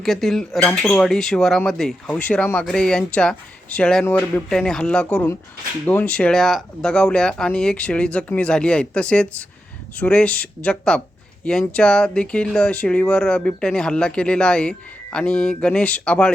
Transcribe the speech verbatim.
तालुक्यातील रामपूरवाडी शिवारामध्ये हौशीराम आगरे यांच्या शेळ्यांवर बिबट्याने हल्ला करून दोन शेळ्या दगावल्या आणि एक शेळी जखमी झाली आहे। तसेच सुरेश जगताप यांच्या देखील शेळीवर बिबट्याने हल्ला केलेला आहे आणि गणेश आभाळे